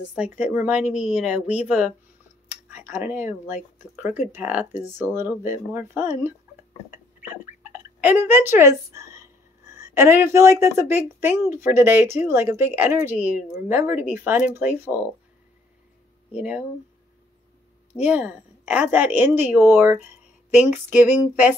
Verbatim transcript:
It's like that reminded me, you know, weave a, I, I don't know, like the crooked path is a little bit more fun and adventurous. And I feel like that's a big thing for today too, like a big energy. Remember to be fun and playful, you know? Yeah. Add that into your Thanksgiving festival.